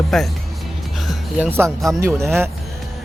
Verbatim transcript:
แปดยังสั่งทำอยู่นะฮะ